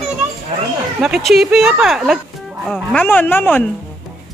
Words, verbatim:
Makichipi ya pa. Lag oh, mamon, mamon.